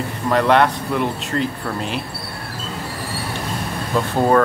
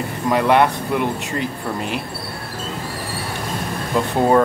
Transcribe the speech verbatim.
My last little treat for me before